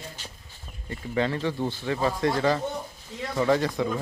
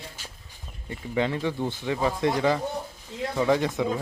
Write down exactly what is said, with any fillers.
ਇੱਕ ਬਹਿਣੀ ਤੋਂ ਦੂਸਰੇ ਪਾਸੇ ਜਿਹੜਾ ਥੋੜਾ ਜਿਹਾ ਸਰੂ